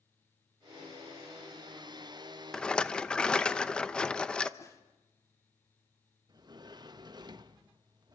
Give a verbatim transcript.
(no speech)